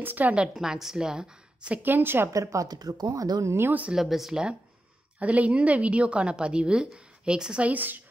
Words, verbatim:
Standard மேக்ஸில் second chapter பார்த்துட்ருக்கோம், அதுவும் நியூ சிலபஸில். அதில் இந்த வீடியோக்கான பதிவு எக்ஸசைஸ்